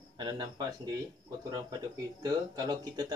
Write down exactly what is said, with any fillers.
Anda nampak sendiri kotoran pada filter. Kalau kita tak